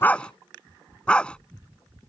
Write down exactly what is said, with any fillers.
(no speech)